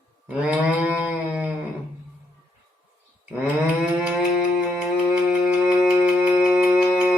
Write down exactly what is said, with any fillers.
Mm. Mm.